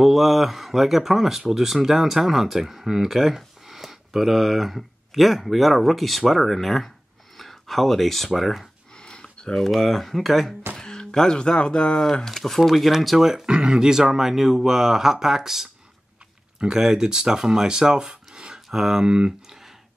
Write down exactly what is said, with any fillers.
we'll, uh, like I promised, we'll do some downtown hunting, okay? But, uh, yeah, we got our rookie sweater in there. Holiday sweater. So, uh, okay. Guys, without, uh, before we get into it, these are my new, uh, hot packs. Okay, I did stuff them myself. Um,